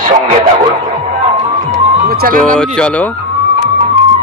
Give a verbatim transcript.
সঙ্গে থাকুন। তো চলো